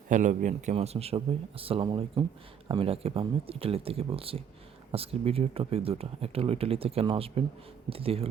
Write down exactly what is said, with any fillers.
Hello everyone, কেমন আছেন সবাই? আসসালামু আলাইকুম। আমি রাকিব আহমেদ, ইটালি থেকে বলছি। আজকের ভিডিওর টপিক দুটো, একটা হলো ইটালিতে কেন আসবেন, দ্বিতীয় হলো